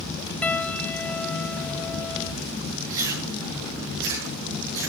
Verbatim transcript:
(no speech)